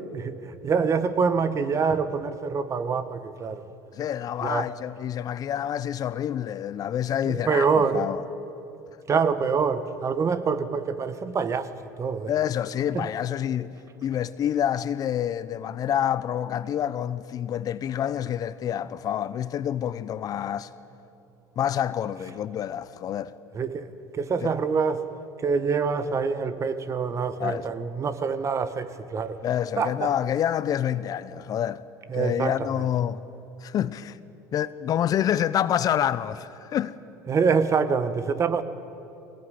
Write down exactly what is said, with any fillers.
Ya, ya se pueden maquillar o ponerse ropa guapa, que claro. Sí, no va, y se, y se maquilla nada más y es horrible. La ves ahí y dices... Peor. No, claro, peor. Algunas porque, porque parecen payasos y todo. ¿eh? Eso sí, payasos y, y vestida así de, de manera provocativa con cincuenta y pico años que dices, tía, por favor, vístete un poquito más, más acorde con tu edad, joder. Sí, que, que esas arrugas que llevas ahí en el pecho no se, ven, tan, no se ven nada sexy, claro. Eso, que no, que ya no tienes veinte años, joder. Que ya no... Como se dice, se te ha pasado el arroz. Exactamente, se te ha pasado...